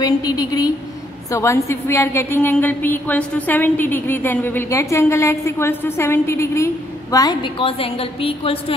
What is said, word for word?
seventy degree. So once if we are getting angle P equals to seventy degree, then we will get angle X equals to seventy degree. Why? Because angle P equals to